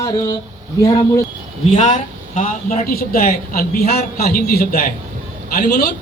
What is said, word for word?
विहारामुळे विहार हा मराठी शब्द आहे आणि बिहार हा हिंदी शब्द आहे आणि म्हणून